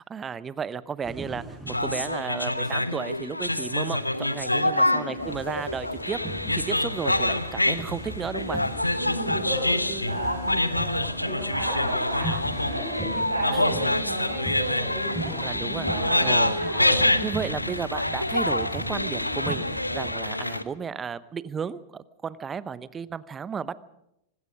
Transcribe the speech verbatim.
À, như vậy là có vẻ như là một cô bé là mười tám tuổi thì lúc ấy chỉ mơ mộng chọn ngành thôi, nhưng mà sau này khi mà ra đời trực tiếp, khi tiếp xúc rồi thì lại cảm thấy là không thích nữa, đúng không bạn? Là đúng à? Ồ, như vậy là bây giờ bạn đã thay đổi cái quan điểm của mình rằng là, à, bố mẹ, à, định hướng, ờ, con cái vào những cái năm tháng mà bắt